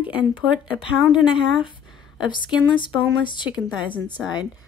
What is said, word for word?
and put a pound and a half of skinless, boneless chicken thighs inside.